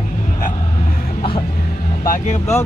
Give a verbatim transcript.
बाकी ब्लॉग